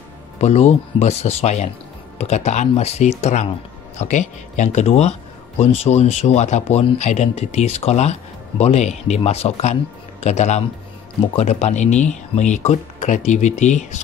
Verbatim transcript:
perlu bersesuaian. Perkataan mesti terang. Okey. Yang kedua, unsur-unsur ataupun identiti sekolah boleh dimasukkan ke dalam muka depan ini mengikut kreativiti